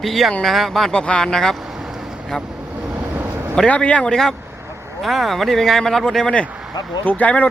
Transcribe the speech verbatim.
พี่เอี้ยงนะฮะบ้านประพานนะครับครับสวัสดีครับพี่เอี้ยงสวัสดีครับอ่าวันนี้เป็นไงมารับรถเนี่ยวันนี้ถูกใจไหมรถ